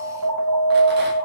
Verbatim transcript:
(no speech)